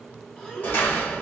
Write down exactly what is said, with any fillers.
(no speech)